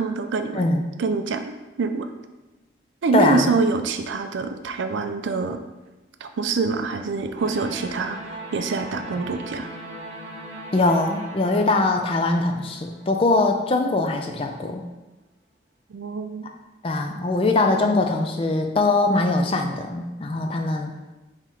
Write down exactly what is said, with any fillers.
都更嗯跟你讲日文。那你那个时候有其他的台湾的同事吗？还是或是有其他也是来打工度假？有有遇到台湾同事，不过中国还是比较多。哦，对啊，我遇到的中国同事都蛮友善的，然后他们